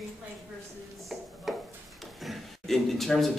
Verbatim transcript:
Green Plank versus above? In, in terms of